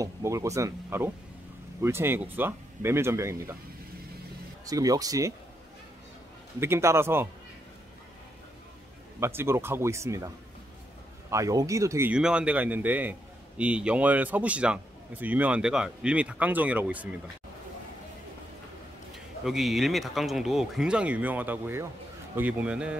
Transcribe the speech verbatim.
먹을 곳은 바로 올챙이 국수와 메밀전병입니다. 지금 역시 느낌 따라서 맛집으로 가고 있습니다. 아, 여기도 되게 유명한 데가 있는데, 이 영월 서부시장에서 유명한 데가 일미 닭강정이라고 있습니다. 여기 일미 닭강정도 굉장히 유명하다고 해요. 여기 보면은